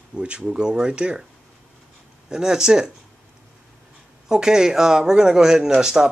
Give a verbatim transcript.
which will go right there. And that's it. Okay, uh, we're going to go ahead and uh, stop